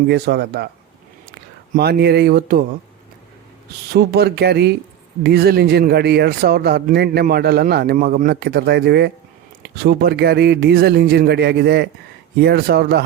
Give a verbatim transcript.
ನಿಮಗೆ ಸ್ವಾಗತ. ಮಾನ್ಯರೇ, ಇವತ್ತು ಸೂಪರ್ ಕ್ಯಾರಿ ಡೀಸೆಲ್ ಇಂಜಿನ್ ಗಾಡಿ ಎರಡು ಸಾವಿರದ ಹದಿನೆಂಟನೇ ಮಾಡಲನ್ನು ನಿಮ್ಮ ಗಮನಕ್ಕೆ ತರ್ತಾ ಇದ್ದೀವಿ. ಸೂಪರ್ ಕ್ಯಾರಿ ಡೀಸೆಲ್ ಇಂಜಿನ್ ಗಾಡಿ ಆಗಿದೆ. ಎರಡು ಸಾವಿರದ